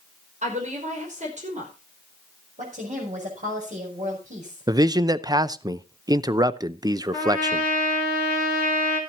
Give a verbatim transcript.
I believe I have said too much. What to him was a policy of world peace? A vision that passed me interrupted these reflections.